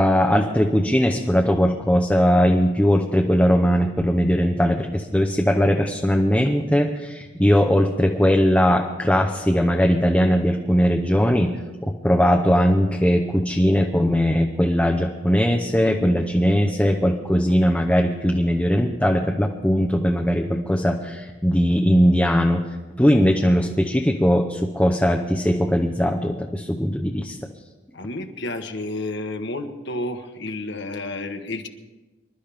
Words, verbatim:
altre cucine, hai esplorato qualcosa in più oltre quella romana e quello medio orientale? Perché se dovessi parlare personalmente, io oltre quella classica, magari italiana di alcune regioni, ho provato anche cucine come quella giapponese, quella cinese, qualcosina magari più di medio orientale per l'appunto, poi magari qualcosa di indiano. Tu invece nello specifico su cosa ti sei focalizzato da questo punto di vista? A me piace molto il, il